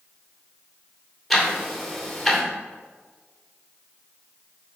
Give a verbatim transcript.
(no speech)